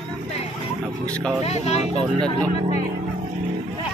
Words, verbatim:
Abu Scout po mga kaunlad, no?